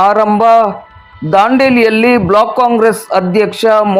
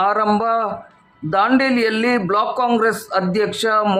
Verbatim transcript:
ಆರಂಭ ದಾಂಡೇಲಿಯಲ್ಲಿ ಬ್ಲಾಕ್ ಕಾಂಗ್ರೆಸ್ ಅಧ್ಯಕ್ಷ